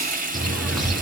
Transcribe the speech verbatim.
(no speech)